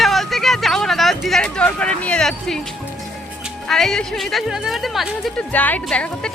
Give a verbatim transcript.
বলতে কি যাবো না, তাও দিদারে জোর করে নিয়ে যাচ্ছি। আর এই যে সুনিতা সুনিতা মাঝে মাঝে একটু যায়, একটু দেখা করতে